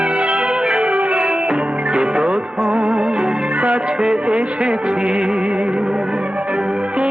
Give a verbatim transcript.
প্রথম কাছে এসেছি